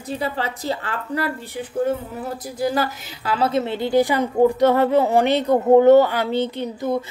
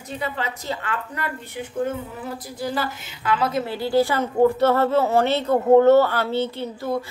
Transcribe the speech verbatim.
যেটা পাচ্ছি আপনার বিশেষ করে মনে হচ্ছে যে না আমাকে মেডিটেশন করতে হবে, অনেক হলো আমি কিন্তু